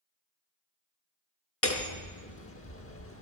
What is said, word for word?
(no speech)